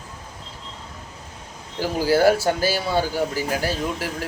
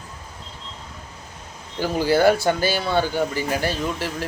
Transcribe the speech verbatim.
இது உங்களுக்கு ஏதாவது சந்தேகமாக இருக்குது அப்படின்னா யூடியூப்லேயே